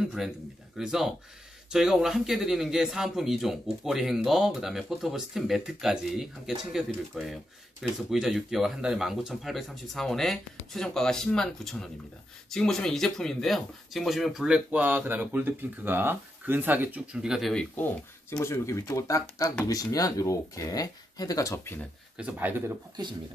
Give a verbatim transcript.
브랜드입니다. 그래서 저희가 오늘 함께 드리는 게 사은품 이 종, 옷걸이 행거, 그 다음에 포터블 스팀 매트까지 함께 챙겨드릴 거예요. 그래서 무이자 육 개월 한 달에 만 구천팔백삼십사 원에 최저가가 십만 구천 원입니다. 지금 보시면 이 제품인데요. 지금 보시면 블랙과 그 다음에 골드 핑크가 근사하게 쭉 준비가 되어 있고, 지금 보시면 이렇게 위쪽을 딱딱 누르시면 이렇게 헤드가 접히는, 그래서 말 그대로 포켓입니다.